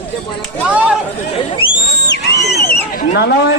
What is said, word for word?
నలభై